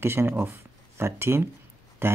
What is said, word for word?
of thirteen